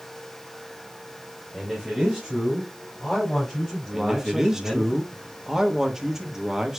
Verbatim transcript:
And if it is true, I want you to drive. And if it is true, I want you to drive